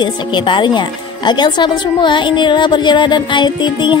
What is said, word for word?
di sekitarnya. Oke sahabat semua, ini adalah perjalanan Ayu Ting Ting